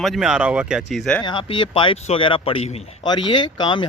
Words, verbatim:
समझ में आ रहा होगा क्या चीज़ है। यहाँ पे ये पाइप्स वगैरह पड़ी हुई हैं और ये काम